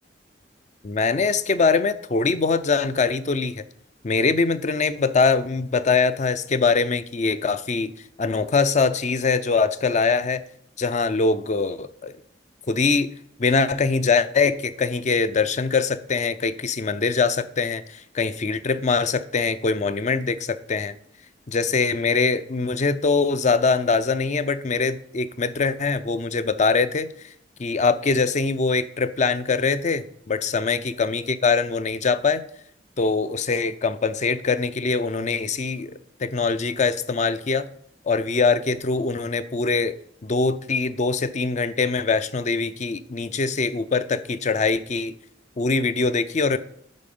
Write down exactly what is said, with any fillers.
मैंने इसके बारे में थोड़ी बहुत जानकारी तो ली है। मेरे भी मित्र ने बता बताया था इसके बारे में कि ये काफी अनोखा सा चीज है जो आजकल आया है, जहां लोग अ, खुद ही बिना कहीं जाए कि कहीं के दर्शन कर सकते हैं, कहीं किसी मंदिर जा सकते हैं, कहीं फील्ड ट्रिप मार सकते हैं, कोई मॉन्यूमेंट देख सकते हैं। जैसे मेरे मुझे तो ज्यादा अंदाजा नहीं है, बट मेरे एक मित्र हैं, वो मुझे बता रहे थे कि आपके जैसे ही वो एक ट्रिप प्लान कर रहे थे, बट समय की कमी के कारण वो नहीं जा पाए। तो उसे कंपनसेट करने के लिए उन्होंने इसी टेक्नोलॉजी का इस्तेमाल किया, और वीआर के थ्रू उन्होंने पूरे दो ती दो से तीन घंटे में वैष्णो देवी की नीचे से ऊपर तक की चढ़ाई की पूरी वीडियो देखी, और